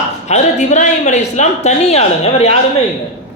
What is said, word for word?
ஹஜ்ரத் இப்ராஹிம் அலைஹிஸ்ஸலாம் தனி ஆளுங்க, அவர் யாருமே இல்லை.